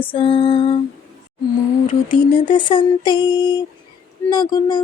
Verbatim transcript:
ಮೂರು ದಿನದ ಸಂತೆ ನಗು